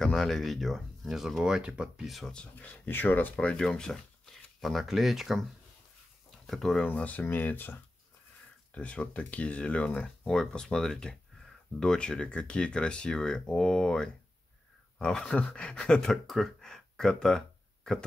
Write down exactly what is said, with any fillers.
канале видео. Не забывайте подписываться. Еще раз пройдемся по наклеечкам, которые у нас имеются. То есть вот такие зеленые. Ой, посмотрите, дочери какие красивые. Ой, а это кота.